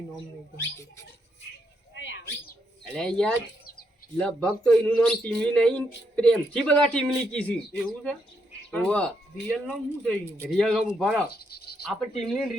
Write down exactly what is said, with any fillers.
અરે યાર લગભગ તો એનું નામ ટીમલી નહીં પ્રેમથી બધા ટીમલી કીધી એવું છે રિયલ નામ શું છે રિયલ નામ ઉભા આપણે ટીમલી